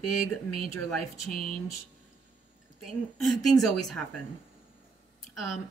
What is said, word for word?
big, major life change, thing, things always happen. Um,